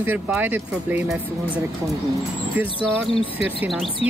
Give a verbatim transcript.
Wir beide Probleme für unsere Kunden. Wir sorgen für Finanzierung.